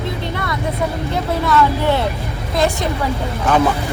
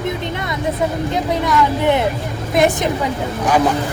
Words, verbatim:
பியூட்டினா அந்த சலூனுக்கே போய் நான் வந்து ஃபேஷியல் பண்ணிட்டேன். ஆமாம்,